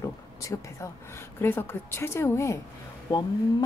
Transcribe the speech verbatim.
취급해서. 그래서 그 최재우의 원만